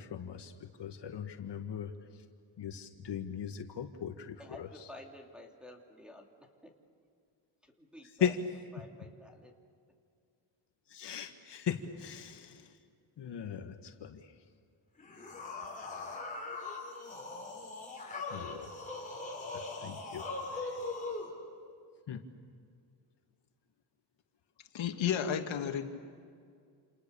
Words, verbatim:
from us because I don't remember you s- doing music or poetry I for have to us. find it myself, Leon. Don't be satisfied by talent. Yeah, that's funny. But thank you. Y- Yeah, I can read.